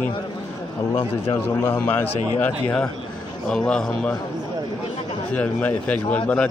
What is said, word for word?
اللهم تجاوز اللهم عن سيئاتها، اللهم اغسلها بماء الثلج والبرد.